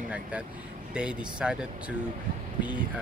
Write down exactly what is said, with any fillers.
like that, they decided to be